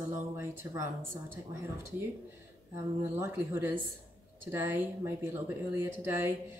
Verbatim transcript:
A long way to run, so I take my hat off to you. Um, the likelihood is today, maybe a little bit earlier today,